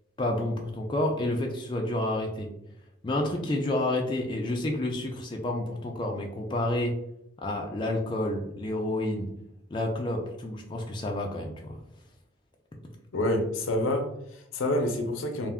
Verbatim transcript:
pas bon pour ton corps et le fait que ce soit dur à arrêter. Mais un truc qui est dur à arrêter, et je sais que le sucre, c'est pas bon pour ton corps, mais comparé à l'alcool, l'héroïne, la clope, tout, je pense que ça va quand même, tu vois. Ouais, ça va, ça va, mais c'est pour ça qu'on